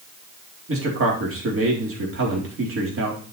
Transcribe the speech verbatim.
Mister Crocker surveyed his repellent features now.